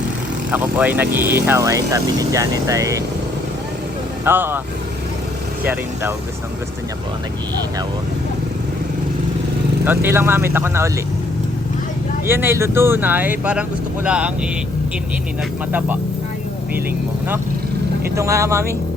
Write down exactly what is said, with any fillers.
Ako po ay nag-iihaw ay sabi ni Janet ay oo, siya rin daw. Gustong gusto niya po nag-iihaw. Kaunti lang mamit ako na uli. Yan ay luto na eh. Parang gusto ko lang i-in-in at mataba. Feeling mo, no? Ito nga mami.